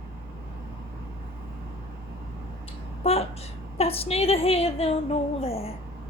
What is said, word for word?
But that's neither here nor there.